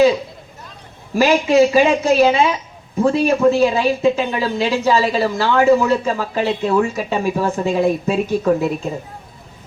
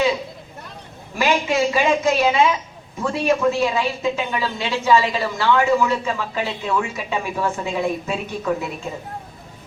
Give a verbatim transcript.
மேற்கு கிழக்கு என புதிய புதிய ரயில் திட்டங்களும் நெடுஞ்சாலைகளும் நாடு முழுக்க மக்களுக்கு உள்கட்டமைப்பு வசதிகளை பெருக்கிக் கொண்டிருக்கிறது.